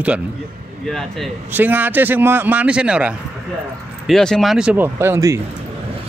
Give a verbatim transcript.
Hutan. Ya Aceh. Sing Aceh sing manis ene ora? Iya. Iya sing manis apa? Kaya ndi?